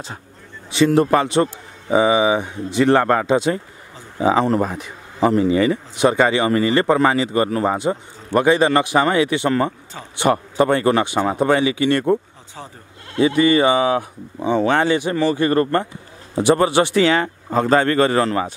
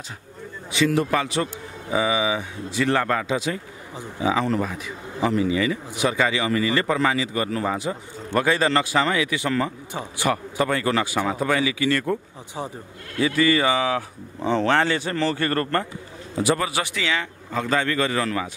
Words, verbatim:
सिन्धुपाल्चोक जिल्लाबाट चाहिँ आउनु भएको थियो अमिनी हैन सरकारी अमिनीले प्रमाणित गर्नु भएको छ बकाइदा नक्सामा यतिसम्म छ तपाईको नक्सामा तपाईले किनेको छ त्यो यति उहाँले चाहिँ मौखिक रूपमा जबरजस्ती यहाँ हकदाबी गरिरहनु भएको छ।